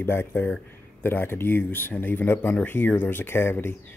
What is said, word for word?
back there that I could use. And even up under here there's a cavity